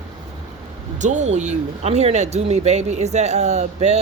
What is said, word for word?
Duel you. I'm hearing that do me, baby. Is that uh Bev?